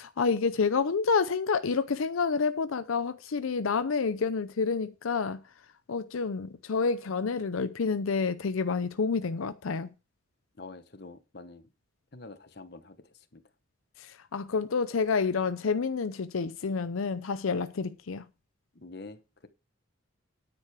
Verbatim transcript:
아 이게 제가 혼자 생각 이렇게 생각을 해 보다가 확실히 남의 의견을 들으니까 어 좀 저의 견해를 넓히는 데 되게 많이 도움이 된 것 같아요. 어 예 저도 많이 생각을 다시 한번 하게 됐습니다. 아 그럼 또 제가 이런 재밌는 주제 있으면은 다시 연락드릴게요. 예. 그